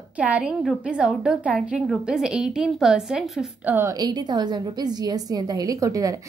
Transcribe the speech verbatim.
Carrying rupees outdoor catering rupees eighteen percent fifth eighty thousand rupees G S T ಅಂತ ಹೇಳಿ ಕೊಟ್ಟಿದ್ದಾರೆ.